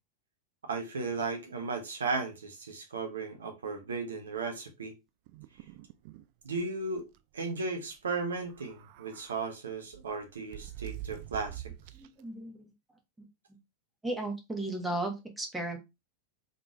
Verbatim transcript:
I feel like a mad scientist discovering a forbidden recipe. Do you enjoy experimenting with sauces or do you stick to classic? I actually love experiment.